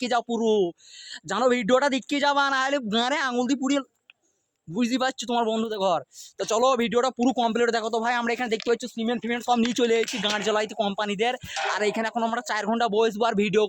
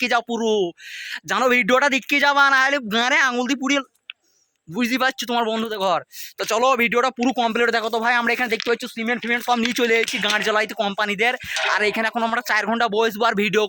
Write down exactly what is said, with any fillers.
দেখকে যাও, পুরো জানো ভিডিওটা দেখকে যাবা, না হলে গাঁরে আঙুল দিয়ে পুড়িয়ে, বুঝতে পারছো তোমার বন্ধুদের ঘর। তো চলো ভিডিওটা পুরো কমপ্লিট দেখো। তো ভাই আমরা এখানে দেখতে পাচ্ছি সিমেন্ট ফিমেন্ট সব নিয়ে চলে এসেছি গাঁড় জ্বালাইতে কোম্পানিদের। আর এখানে এখন আমরা চার ঘন্টা বসবো আর ভিডিও